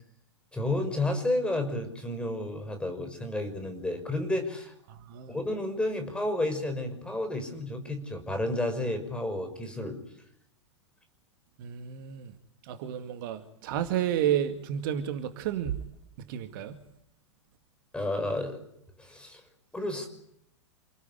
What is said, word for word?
좋은 자세가 더 중요하다고 생각이 드는데 그런데 아, 모든 운동에 파워가 있어야 되니까 파워도 있으면 좋겠죠. 바른 자세의 파워, 기술. 음, 아, 그보다 뭔가 자세에 중점이 좀 더 큰 느낌일까요? 어, 그리고